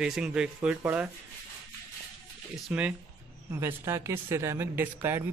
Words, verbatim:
Racing brake fluid पड़ा है। इसमें वेस्टा के सिरेमिक डिस्क पैड भी